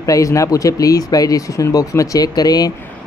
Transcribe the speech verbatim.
Price ना पूछे, please price description box में चेक करें।